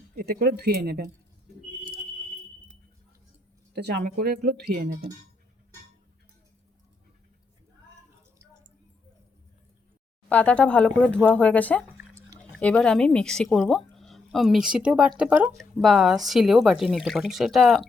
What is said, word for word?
এতে করে ধুয়ে নেবেন, তো জামে করে এগুলো ধুয়ে নেবেন। পাতাটা ভালো করে ধোয়া হয়ে গেছে। এবার আমি মিক্সি করব। মিক্সিতেও বাটতে পারো বা শিলেও বাটিয়ে নিতে পারো, সেটা